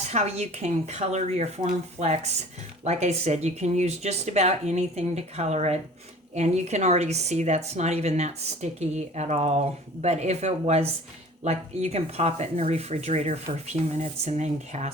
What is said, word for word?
how you can color your Formflex. Like I said, you can use just about anything to color it. And you can already see that's not even that sticky at all. But if it was, like, you can pop it in the refrigerator for a few minutes and then cast